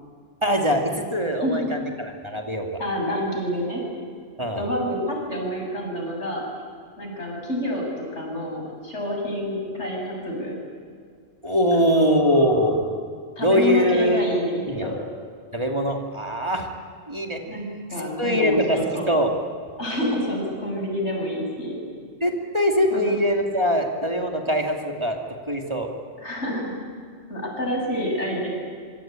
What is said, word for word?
あ、じゃあ、いつつ思い浮かんでから並べようか。あ、ランキングね。と、まうん。ずパッて思い浮かんだのが、なんかあの企業とかの商品開発部、あの、おー、どう食べ物系がいいんですよ。いう分野？食べ物。ああ、いいね。なんか、セブンイレそうブンとか好きそうそう。そう。そうそう、コンビニでもいいし。絶対セブンイあの、レブンさ、食べ物開発とか得意そう。その新しいアイデ